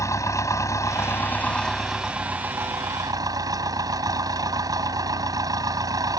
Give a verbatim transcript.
(no speech)